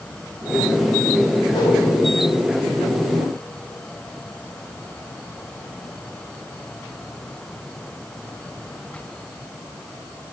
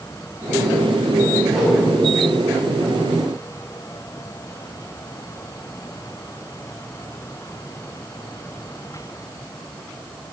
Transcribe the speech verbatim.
(no speech)